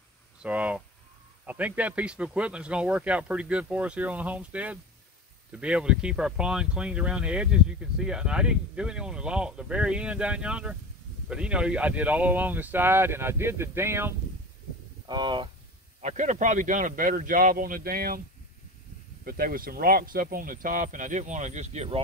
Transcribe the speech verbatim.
So I think that piece of equipment is going to work out pretty good for us here on the homestead to be able to keep our pond cleaned around the edges. You can see, and I didn't do any on the, long, the very end down yonder, but you know, I did all along the side, and I did the dam. Uh, I could have probably done a better job on the dam, but there was some rocks up on the top, and I didn't want to just get rocks.